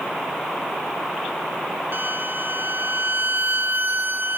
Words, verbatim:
(no speech)